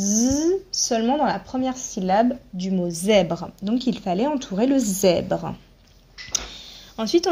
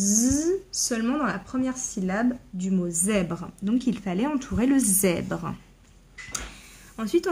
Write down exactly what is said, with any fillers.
Z seulement dans la première syllabe du mot zèbre. Donc il fallait entourer le zèbre. Ensuite,